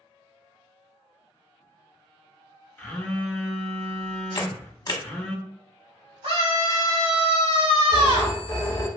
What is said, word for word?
(no speech)